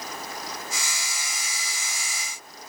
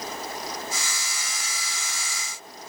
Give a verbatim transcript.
(no speech)